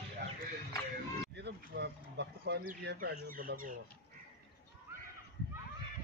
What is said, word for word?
ये तो वक्त पानी दिया पे आज बंदा को